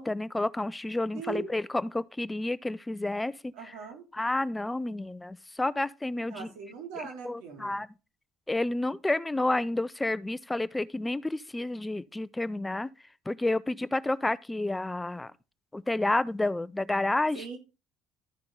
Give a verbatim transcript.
nem colocar uns tijolinhos. Sim. Falei para ele como que eu queria que ele fizesse. Aham. Ah, não, menina, só gastei meu Não, dinheiro. assim não dá, né, prima? Ele não terminou ainda o serviço. Falei para ele que nem precisa de, de terminar, porque eu pedi para trocar aqui a, o telhado da, da garagem. Sim.